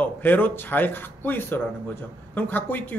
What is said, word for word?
배로 잘 갖고 있어라는 거죠. 그럼 갖고 있기